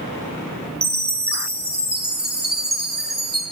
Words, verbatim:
(no speech)